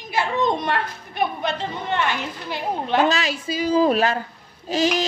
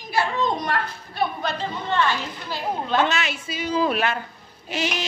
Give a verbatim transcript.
Enggak rumah ke Kabupaten Bengais, Sungai Ular. Bengais, Sungai Ular. Eh